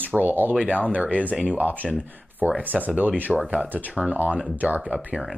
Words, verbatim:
scroll all the way down, there is a new option for accessibility shortcut to turn on dark appearance.